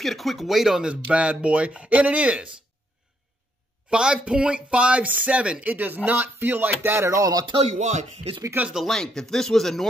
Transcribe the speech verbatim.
get a quick weight on this bad boy, and it is five point five seven. It does not feel like that at all, and I'll tell you why. It's because of the length. If this was a normal